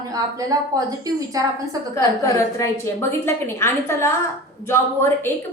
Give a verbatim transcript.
आपल्याला पॉझिटिव्ह विचार आपण सतत करत राहायचे. बघितलं की नाही. आणि त्याला जॉबवर एक